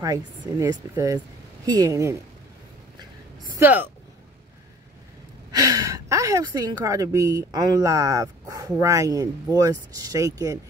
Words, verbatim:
price in this because he ain't in it. So, I have seen Cardi B on live crying, voice shaking,